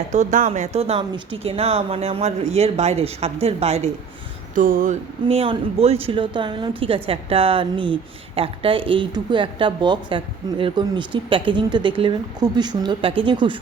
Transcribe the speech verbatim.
এত দাম এত দাম মিষ্টি কেনা মানে আমার ইয়ের বাইরে, সাধ্যের বাইরে। তো মেয়ে বলছিল, তো আমি বললাম ঠিক আছে একটা নিই। একটা এইটুকু একটা বক্স এক এরকম মিষ্টি, প্যাকেজিংটা দেখলেন খুবই সুন্দর, প্যাকেজিং খুব